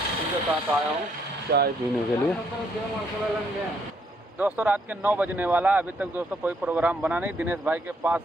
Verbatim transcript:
आया हूँ चाय पीने के लिए। दोस्तों रात के नौ बजने वाला, अभी तक दोस्तों कोई प्रोग्राम बना नहीं। दिनेश भाई के पास